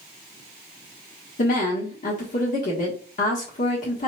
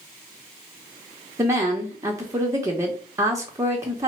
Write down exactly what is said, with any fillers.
The man at the foot of the gibbet asked for a confession.